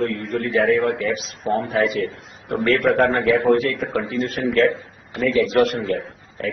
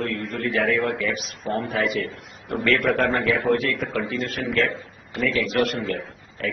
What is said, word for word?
તો યુઝ્યુઅલી જ્યારે એવા ગેપ્સ ફોર્મ થાય છે તો બે પ્રકારના ગેપ હોય છે, એક તો કન્ટિન્યુએશન ગેપ અને એક એક્ઝોશન ગેપ.